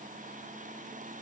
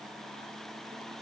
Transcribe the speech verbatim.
(no speech)